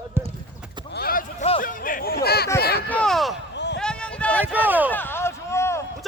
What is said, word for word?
아 좋다. 오케이. 땡거. 땡거. 아 좋아.